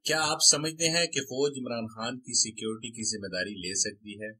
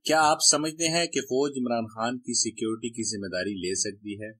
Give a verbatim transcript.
क्या आप समझते हैं कि फौज इमरान खान की सिक्योरिटी की जिम्मेदारी ले सकती है?